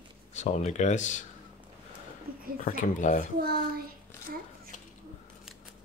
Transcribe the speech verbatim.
Sound, I guess. Cracking player. Why.